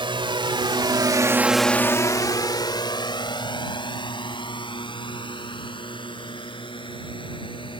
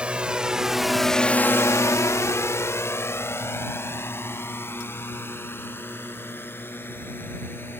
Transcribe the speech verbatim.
(no speech)